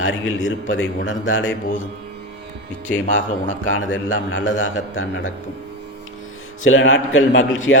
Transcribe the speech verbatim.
அருகில் இருப்பதை உணர்ந்தாலே போதும். நிச்சயமாக உனக்கானதெல்லாம் நல்லதாகத்தான் நடக்கும். சில நாட்கள் மகிழ்ச்சியாக